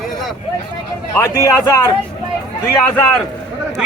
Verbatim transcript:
দুই হাজার দুই হাজার